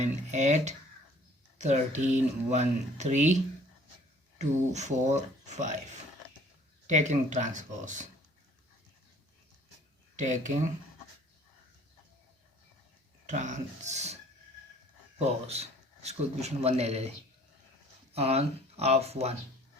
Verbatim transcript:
nine, eight, thirteen, one, three, two, four, five. Taking transpose. Taking transpose. इसको equation one they they. On, off, one.